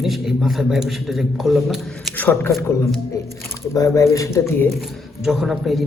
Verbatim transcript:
জিনিস এই মাথায় ভাইব্রেশনটা যে করলাম না, শর্টকাট করলাম, এই ভাইব্রেশনটা দিয়ে যখন আপনি